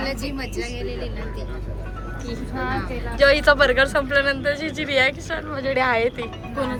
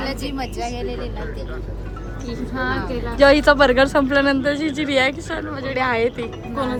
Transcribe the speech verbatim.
जी मज्जा गेलेली ना ती. जॉईचा बर्गर संपल्यानंतरची जी रिॲक्शन माझ्याकडे आहे ती